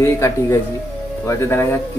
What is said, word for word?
কাটিয়ে গেছি, হয়তো দেখা যাক